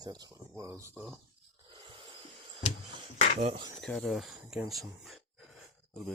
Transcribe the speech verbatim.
That's what it was, though. But got uh, again some